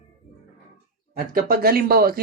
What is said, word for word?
At kapag halimbawa